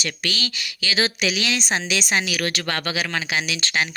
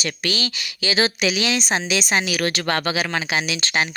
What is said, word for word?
చెప్పి ఏదో తెలియని సందేశాన్ని ఈరోజు బాబాగారు మనకు అందించడానికి